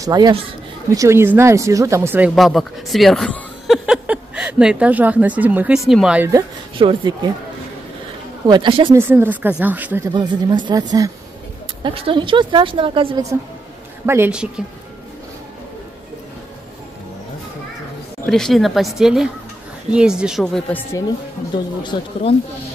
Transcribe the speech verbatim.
А я ж ничего не знаю, сижу там у своих бабок сверху на этажах, на седьмых, и снимаю, да, шортики. Вот, а сейчас мне сын рассказал, что это была за демонстрация. Так что ничего страшного, оказывается. Болельщики. Пришли на постели. Есть дешевые постели до двухсот крон.